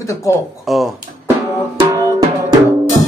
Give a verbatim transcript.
القوق اه